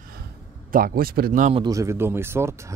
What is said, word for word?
Так, ось перед нами дуже відомий сорт